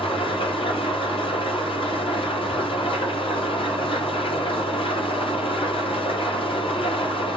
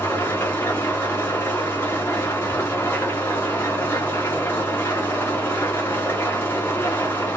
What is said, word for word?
(no speech)